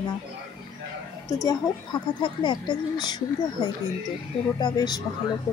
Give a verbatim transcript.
না। তো যা হোক, ফাঁকা থাকলে একটা জিনিস সুবিধা হয়, কিন্তু পুরোটা বেশ ভালো করে